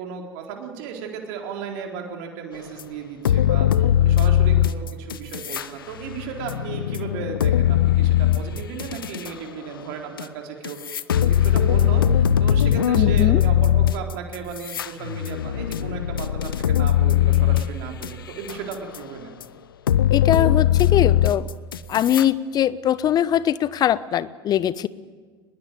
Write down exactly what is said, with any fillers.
কোনো কথা বলছে সেক্ষেত্রে অনলাইনে বা কোনো একটা মেসেজ দিয়ে দিচ্ছে বা সরাসরি কোনো কিছু বিষয় বলছে না। তো এই বিষয়টা আপনি কিভাবে দেখেন? আপনি কি সেটা পজিটিভলি নেন নাকি নেগেটিভলি নেন? ধরেন আপনার কাছে কেউ বিষয়টা বললো, তো সেক্ষেত্রে সে অপরপক্ষ আপনাকে মানে সোশ্যাল মিডিয়া বা এই যে কোনো একটা মাধ্যমে আপনাকে না বলে দিল, সরাসরি না বলে, তো এই বিষয়টা আপনি কিভাবে নেন? এটা হচ্ছে কি, তো আমি যে প্রথমে হয়তো একটু খারাপ লাগ লেগেছে।